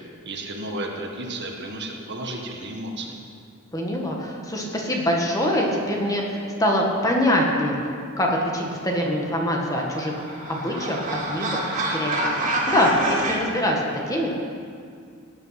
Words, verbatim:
если новая традиция приносит положительные эмоции. Поняла. Слушай, спасибо большое. Теперь мне стало понятнее, как отличить достоверную информацию о чужих обычаях от мифов и стереотипов. Да, я разбираюсь в этой теме.